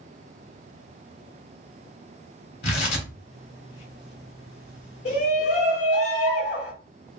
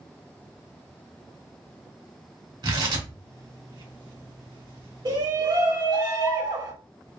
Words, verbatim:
(no speech)